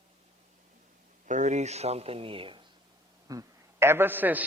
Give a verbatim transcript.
Thirty-something years. Hmm. Ever since